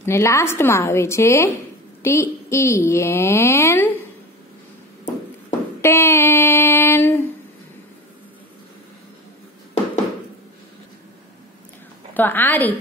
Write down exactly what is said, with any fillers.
અને લાસ્ટમાં આવે છે ટી ઈ એન ટેન. તો આ રીતે